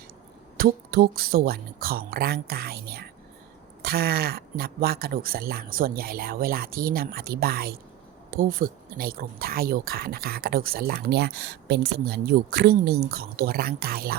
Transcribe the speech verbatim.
ทุกๆส่วนของร่างกายเนี่ยถ้านับว่ากระดูกสันหลังส่วนใหญ่แล้วเวลาที่นำอธิบายผู้ฝึกในกลุ่มท่าโยคะนะคะกระดูกสันหลังเนี่ยเป็นเสมือนอยู่ครึ่งหนึ่งของตัวร่างกายเรา